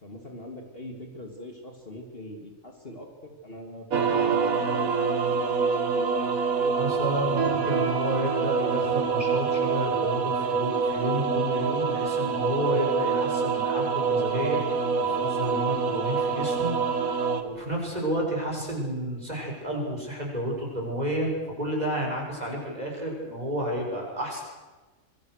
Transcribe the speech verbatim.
فمثلا عندك اي فكره ازاي شخص ممكن يتحسن اكتر؟ انا مثلا ممكن إن هو يبدأ يدخل نشاط شبه الرياضة في يوم في يومه كل يوم، بحيث إن هو يبدأ يحسن من حالته المزاجية ويفرز هرمونات الدوبامين في جسمه، وفي نفس الوقت يحسن من صحة قلبه وصحة دورته الدموية، فكل ده هينعكس عليه في الآخر إن هو هيبقى أحسن.